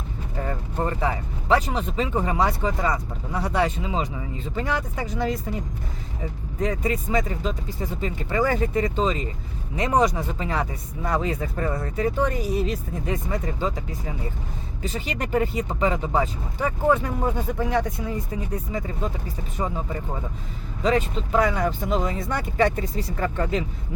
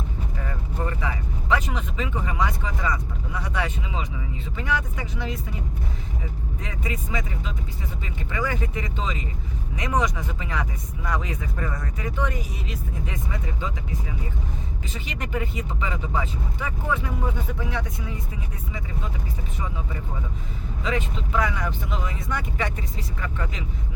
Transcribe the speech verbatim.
е, повертаємо. Бачимо зупинку громадського транспорту. Нагадаю, що не можна на ній зупинятись, також на відстані тридцять метрів до та після зупинки. Прилеглі території. Не можна зупинятись на виїздах з прилеглої території і відстані десять метрів до та після них. Пішохідний перехід попереду бачимо. Також не можна зупинятися на відстані десять метрів до та після пішохідного переходу. До речі, тут правильно встановлені знаки п'ять тридцять вісім крапка один.